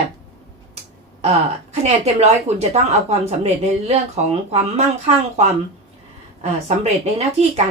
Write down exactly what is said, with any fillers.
คะแนนเต็มร้อยคุณจะต้องเอาความสำเร็จในเรื่องของความมั่งคั่งความสำเร็จในหน้าที่การ